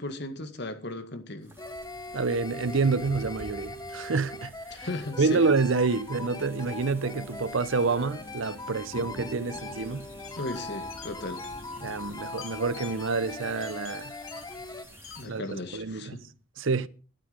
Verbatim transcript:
por ciento está de acuerdo contigo. A ver, entiendo que no sea mayoría. Viéndolo sí. Desde ahí, no te, imagínate que tu papá sea Obama, la presión que tienes encima. Uy, sí, total. Ya, mejor, mejor que mi madre sea la... La, la Kardashian. Sí.